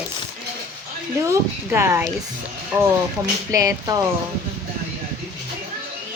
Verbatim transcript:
Look guys, oh, kompleto.